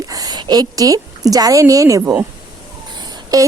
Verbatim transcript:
একটি জারে নিয়ে নেব।